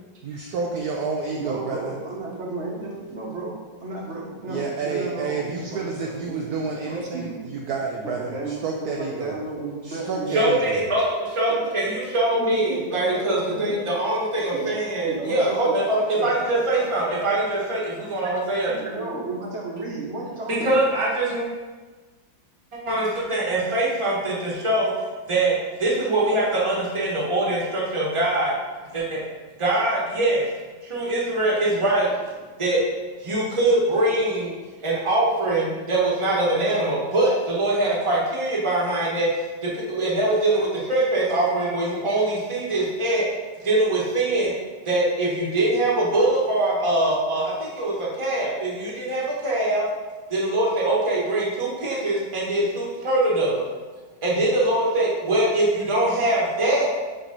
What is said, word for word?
You stroking your own ego, brother. I'm not stroking my ego. No, bro. I'm not, bro. No. Yeah, hey, no, hey, if you feel as if you was doing anything, you got it, brother. Stroke that ego. Stroke show me, oh, show, can you show me, like, because the thing, the only thing I'm saying, yeah, hold on, if I can just say something, if I can just say, if you want to Hosea. Because I just want to sit there and say something to show that this is what we have to understand the order and structure of God. That God, yes, true Israel is right that you could bring an offering that was not of an animal, but the Lord had a criteria behind that, and that was dealing with the trespass offering, where you only see this at dealing with sin, that if you didn't have a bull or a, uh, I think it was a calf, if you didn't have a calf, then the Lord said, okay, bring two pigeons and then two turtle doves. And then the Lord said, well, if you don't have that,